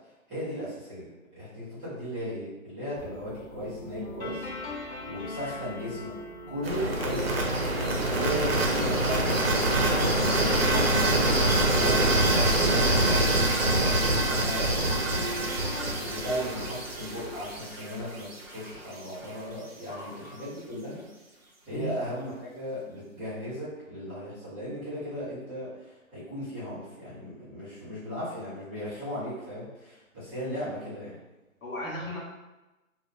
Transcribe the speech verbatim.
هي دي الاساسيه. احتياطاتك دي اللي هي اللي هي تبقى واكل كويس، نايم كويس، ومسخن جسمك كله كويس. هي اهم حاجه بتجهزك للي هيحصل، لان كده كده انت هيكون في عنف، يعني مش مش بالعافيه، يعني مش بيرخموا عليك، فاهم؟ بس هي اللعبه كده يعني. هو عايز اخد